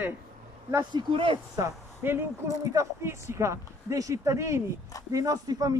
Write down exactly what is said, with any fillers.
la sicurezza e l'incolumità fisica dei cittadini, dei nostri familiari.